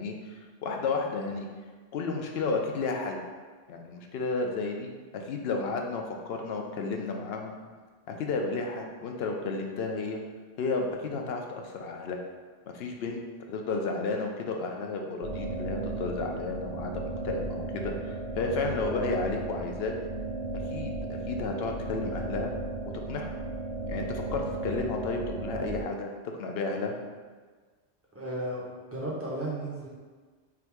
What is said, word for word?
إيه، واحدة واحدة يعني. كل مشكلة وأكيد ليها حل. يعني مشكلة زي دي أكيد لو قعدنا وفكرنا واتكلمنا معاهم أكيد هيبقى ليها حل. وأنت لو كلمتها هي هي أكيد هتعرف تأثر على أهلها. مفيش بنت هتفضل زعلانة وكده وأهلها يبقوا راضيين إن هي هتفضل زعلانة وقاعدة مكتئبة وكده. فهي فعلا لو باقية عليك وعايزاك أكيد أكيد هتقعد تكلم أهلها وتقنعهم. يعني أنت فكرت تكلمها طيب تقول لها أي حاجة تقنع بيها أهلها؟ آه، جربت أقولها ننزل